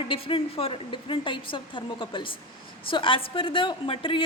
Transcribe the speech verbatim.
different for different types of thermocouples. So as per the material